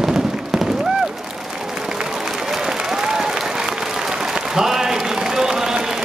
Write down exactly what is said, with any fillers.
はい、実況花火